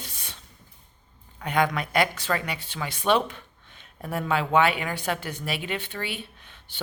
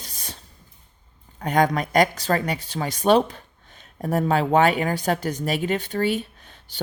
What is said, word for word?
I have my x right next to my slope, and then my y-intercept is negative three.